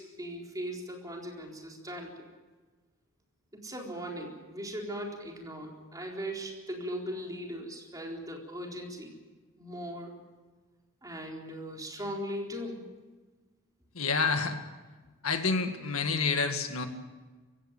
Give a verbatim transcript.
may face the consequences directly. It's a warning we should not ignore. I wish the global leaders felt the urgency more and uh, strongly too. Yeah, I think many leaders know